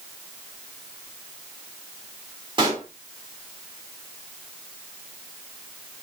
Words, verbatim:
(no speech)